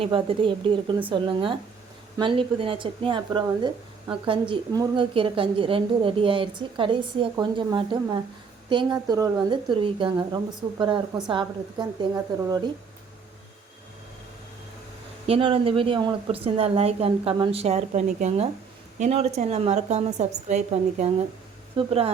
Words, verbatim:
பார்த்துட்டு எப்படி இருக்குன்னு சொல்லுங்கள். மல்லி புதினா சட்னி, அப்புறம் வந்து கஞ்சி, முருங்கைக்கீரை கஞ்சி ரெண்டும் ரெடி ஆகிடுச்சு. கடைசியாக கொஞ்சமாட்டு ம தேங்காய் துருவல் வந்து துருவிக்காங்க. ரொம்ப சூப்பராக இருக்கும் சாப்பிட்றதுக்கு அந்த தேங்காய் துருவலோடி. என்னோட இந்த வீடியோ உங்களுக்கு பிடிச்சிருந்தால் லைக் அண்ட் கமெண்ட் ஷேர் பண்ணிக்கோங்க. என்னோடய சேனலை மறக்காமல் சப்ஸ்கிரைப் பண்ணிக்கோங்க. சூப்பராக